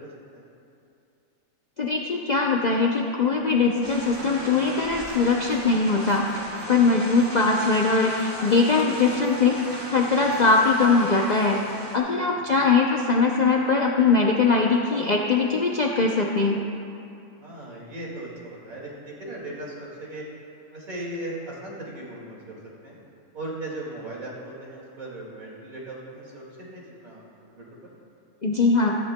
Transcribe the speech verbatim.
तो देखिए क्या होता है कि कोई भी डिजिटल सिस्टम पूरी तरह सुरक्षित नहीं होता, पर मजबूत पासवर्ड और डेटा एन्क्रिप्शन से खतरा काफी कम हो जाता है। अगर आप चाहें तो समय-समय पर अपनी मेडिकल आईडी की एक्टिविटी भी चेक कर सकते हैं। हाँ, ये तो अच्छा बताया। लेकिन देखिए ना डेटा सुरक्षा के वैसे ये आसान तरीके कौन-कौन से हो सकते हैं? और क्या जो मोबाइल ऐप्स होते हैं उस पर मेडिकल डेटा उतना ही सुरक्षित है जितना कंप्यूटर पर? जी हाँ,